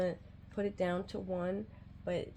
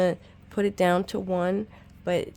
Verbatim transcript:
put it down to one, but